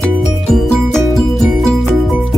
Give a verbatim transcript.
(no speech)